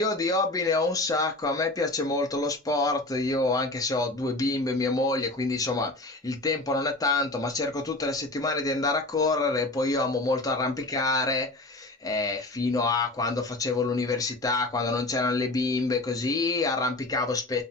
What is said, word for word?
Io di hobby ne ho un sacco, a me piace molto lo sport, io anche se ho due bimbe e mia moglie, quindi insomma il tempo non è tanto, ma cerco tutte le settimane di andare a correre, poi io amo molto arrampicare, eh, fino a quando facevo l'università, quando non c'erano le bimbe, così arrampicavo spesso.